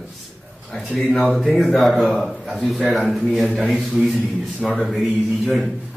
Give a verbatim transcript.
Actually, now the thing is that, uh, as you said, Anthony has done it so easily. It's not a very easy journey.